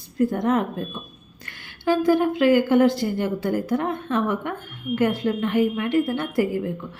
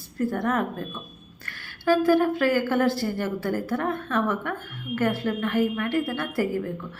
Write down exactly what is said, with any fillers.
Crispy ಥರ ಆಗಬೇಕು. ನಂತರ ಫ್ರೈ ಕಲರ್ ಚೇಂಜ್ ಆಗುತ್ತಲ್ಲ ಈ ಥರ, ಆವಾಗ ಗ್ಯಾಸ್ ಫ್ಲೇಮ್ನ ಹೈ ಮಾಡಿ ಇದನ್ನು ತೆಗಿಬೇಕು.